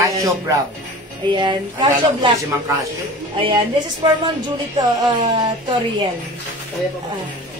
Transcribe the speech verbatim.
Casio Brown. Ayan, Casio Black. Si Mang Casio. Ayan, this is for Ma'am Julie to, uh, Toriel. Uh,